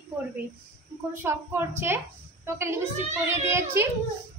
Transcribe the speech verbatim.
পরবে, খুব শখ করছে, তোকে লিপস্টিক পরিয়ে দিয়েছি।